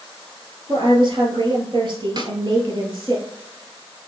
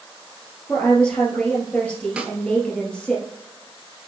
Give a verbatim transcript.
For I was hungry and thirsty, and naked and sick.